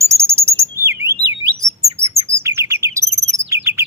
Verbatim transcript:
(no speech)